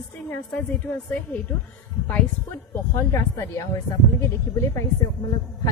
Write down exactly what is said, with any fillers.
existing rasta যেটো আছে হেটো বাইশ ফুট বহল ৰাস্তা দিয়া হৈছে আপোনালোকে দেখিবলৈ পাইছে অকমান